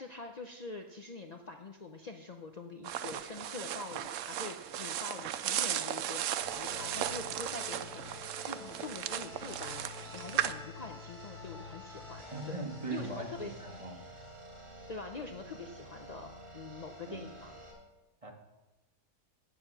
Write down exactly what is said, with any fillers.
它就是其实也能反映出我们现实生活中的一些深刻的道理，它会引发我们成年人的一些思考，但是不会带给你重的心理负担，你还是很愉快很轻松的，所以我就很喜欢。对，你有什么特别喜欢？对吧？你有什么特别喜欢的嗯某个电影吗？